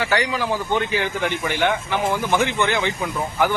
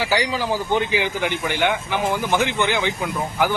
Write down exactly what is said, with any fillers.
Time நம்ம கோரிக்கை எடுத்த அடிப்படையில நம்ம வந்து மகரிப் வரையா வெயிட் பண்றோம். அது